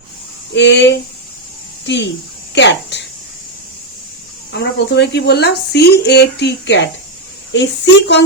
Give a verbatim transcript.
এ T cat. আমরা প্রথমে কি বললাম? সি এ টি ক্যাট। এই সি